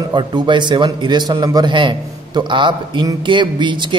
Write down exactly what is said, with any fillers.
और two by seven irrational number हैं तो आप इनके बीच के